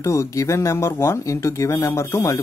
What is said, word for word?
to given number one into given number two multiply